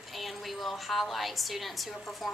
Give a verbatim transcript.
and we will highlight students who are performing